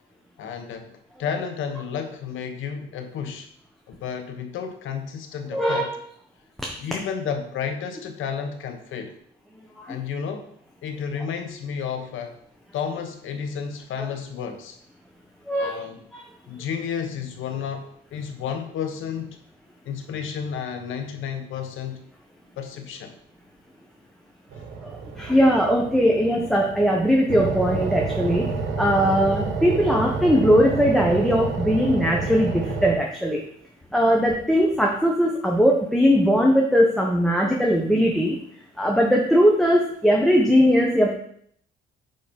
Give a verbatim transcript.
And uh, talent and luck may give a push, but without consistent effort, even the brightest talent can fade. And you know, it reminds me of uh, Thomas Edison's famous words. Um, Genius is one of- is one percent inspiration and ninety nine percent perception. Yeah, okay, yes, I I agree with your point actually. Uh, people often glorify the idea of being naturally gifted actually. Uh, the thing success is about being born with uh, some magical ability, uh, but the truth is, every genius,